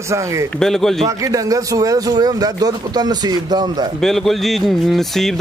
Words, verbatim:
दसांगे बिल्कुल जी। बाकी डंगर सूए सूए हुंदा दुध पुत्ता नसीब दा हुंदा बिल्कुल जी नसीब